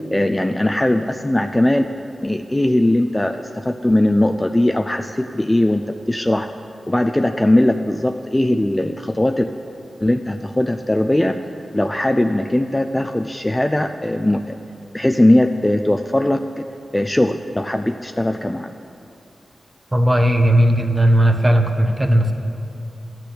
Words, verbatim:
يعني انا حابب اسمع كمان ايه اللي انت استفدته من النقطه دي او حسيت بايه وانت بتشرح، وبعد كده اكمل لك بالظبط ايه الخطوات اللي انت هتاخدها في تربيه لو حابب انك انت تاخد الشهاده بحيث ان هي توفر لك شغل لو حبيت تشتغل كمعلم. والله جميل جدا، وانا فعلا كنت محتاج ان